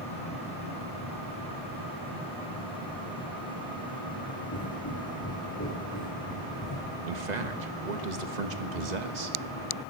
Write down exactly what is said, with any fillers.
In fact, what does the Frenchman possess?